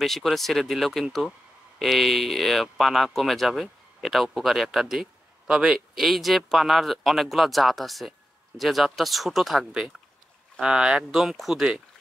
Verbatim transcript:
বেশি করে ছেড়ে দিলেও কিন্তু এই পানা কমে যাবে, এটা উপকারী একটা দিক। তবে এই যে পানার অনেকগুলা জাত আছে, যে জাতটা ছোট থাকবে একদম খুদে,